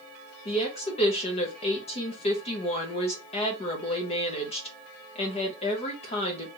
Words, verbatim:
The exhibition of eighteen fifty-one was admirably managed, and had every kind of